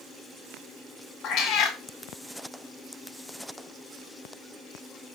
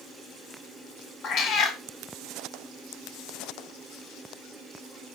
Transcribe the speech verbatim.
(no speech)